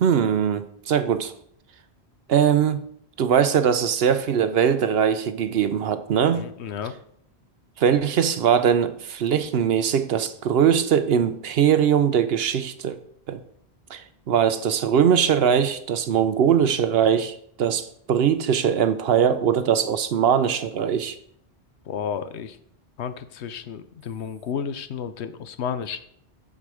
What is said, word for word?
Hm, sehr gut. Ähm, Du weißt ja, dass es sehr viele Weltreiche gegeben hat, ne? Hm, ja. Welches war denn flächenmäßig das größte Imperium der Geschichte? War es das Römische Reich, das Mongolische Reich, das britische Empire oder das Osmanische Reich? Boah, ich schwanke zwischen dem mongolischen und dem osmanischen.